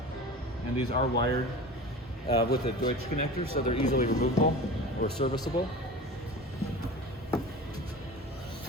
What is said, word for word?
And these are wired uh, with a Deutsch connector, so they're easily removable or serviceable.